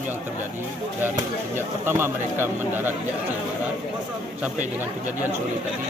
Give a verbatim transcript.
yang terjadi dari sejak pertama mereka mendarat di Aceh Barat sampai dengan kejadian sore tadi